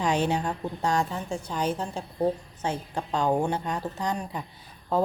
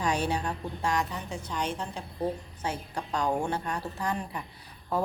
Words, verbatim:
ใช้นะคะคุณตาท่านจะใช้ท่านจะพกใส่กระเป๋านะคะทุกท่านค่ะ